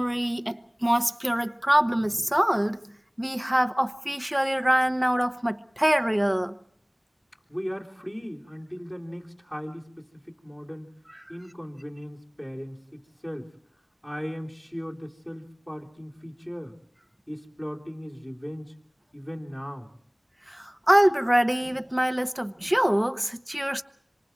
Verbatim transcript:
Every atmospheric problem is solved. We have officially run out of material. We are free until the next highly specific modern inconvenience parents itself. I am sure the self parking feature is plotting his revenge even now. I'll be ready with my list of jokes. Cheers